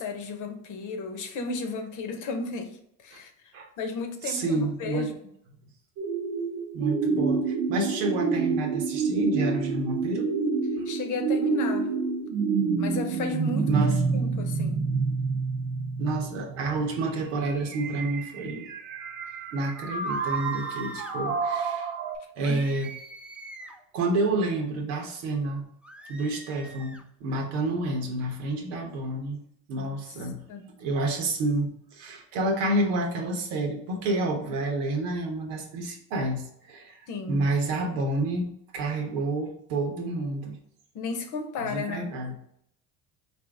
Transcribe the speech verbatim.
séries de vampiro, os filmes de vampiro também. Faz muito tempo que eu não Sim, eu vejo. acho muito boa. Mas tu chegou a terminar de assistir Diários de um Vampiro? Cheguei a terminar, mas é- faz muito, muito Nossa, tempo, assim. nossa, a última temporada, assim, pra mim foi. Não acredito ainda que, tipo, Foi. quando eu lembro da cena do Stefan matando o Enzo na frente da Bonnie, nossa, Nossa. eu acho assim que ela carregou aquela série, porque, óbvio, a Helena é uma das principais, Sim, mas a Bonnie carregou todo mundo, nem se de compara, né? verdade.